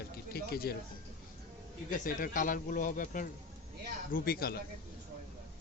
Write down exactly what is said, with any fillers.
আর কি, ঠিক এই যে এরকম। ঠিক আছে, এটার কালারগুলো হবে আপনার রুবি কালার।